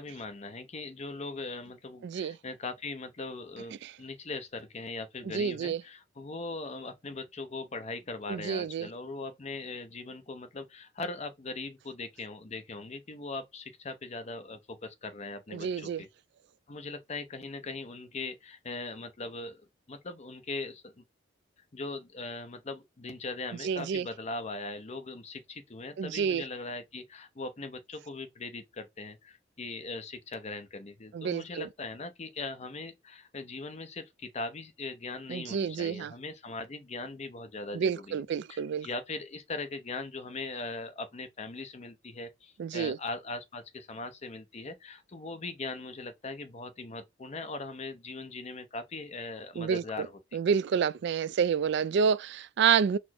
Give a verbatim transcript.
भी मानना है कि जो लोग अ, मतलब जी। अ, काफ़ी मतलब अ, निचले स्तर के हैं या फिर जी, गरीब हैं, जी। वो अ, अपने बच्चों को पढ़ाई करवा रहे हैं जी, जी। आजकल और वो अपने अ, जीवन को मतलब हर आप गरीब को देखे हो देखे होंगे कि वो आप शिक्षा पे ज़्यादा अ, फ़ोकस कर रहे हैं अपने जी, बच्चों जी। के। तो मुझे लगता है कहीं न कहीं उनके अ, मतलब मतलब उनके स जो अ, मतलब दिनचर्या में जी, काफ़ी जी। बदलाव आया है। लोग शिक्षित हुए हैं तभी मुझे जी। लग रहा है कि वो अपने बच्चों को भी प्रेरित करते हैं कि अ, शिक्षा ग्रहण करने के लिए। तो मुझे बिल्कुल। लगता है ना कि अ, हमें अ, जीवन में सिर्फ़ किताबी अ, ज्ञान नहीं जी, होनी जी, चाहिए, हाँ। हमें सामाजिक ज्ञान भी बहुत ज़्यादा ज़रूरी बिल्कुल, है। बिल्कुल, बिल्कुल। या फिर इस तरह के ज्ञान जो हमें अ, अपने फ़ैमिली से मिलती है अ, जी। आ आस-पास के समाज से मिलती है, तो वो भी ज्ञान मुझे लगता है कि बहुत ही महत्वपूर्ण है और हमें जीवन जीने में काफ़ी अ, बिल्कुल, मददगार होती है। बिल्कुल आपने सही बोला जो अ